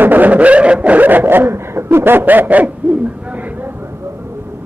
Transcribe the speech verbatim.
(no speech)